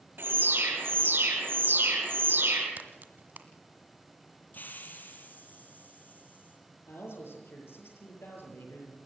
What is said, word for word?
I also secured sixteen thousand eight hundred